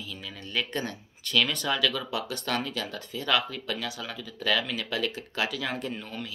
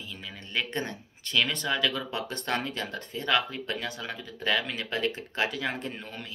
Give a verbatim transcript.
महीने ने, लेकिन छेवें साल च अगर पाकिस्तान नहीं जाता तो फिर आखिरी पंजा सालों चो त्रै महीने पहले कट जाएंगे, नौ महीने